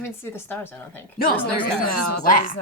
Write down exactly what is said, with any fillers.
I didn't see the stars, I don't think. No, there's no, no stars. No,